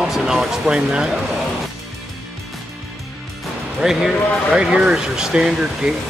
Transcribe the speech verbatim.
And I'll explain that. Right here, right here is your standard gate